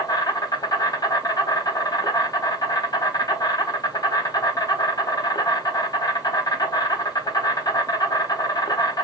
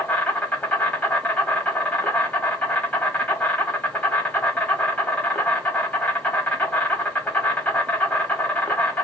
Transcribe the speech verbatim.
(no speech)